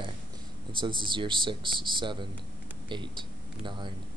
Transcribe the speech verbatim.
Okay. And so this is year six, seven, eight, nine,